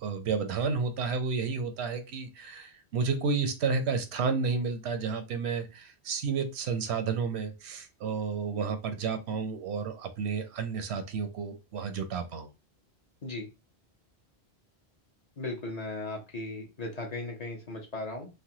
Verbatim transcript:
अ, व्यवधान होता है वो यही होता है कि मुझे कोई इस तरह का स्थान नहीं मिलता जहाँ पे मैं सीमित संसाधनों में अ, वहाँ पर जा पाऊँ और अपने अन्य साथियों को वहाँ जुटा पाऊँ। जी। बिल्कुल, मैं आपकी व्यथा कहीं न कहीं समझ पा रहा हूँ।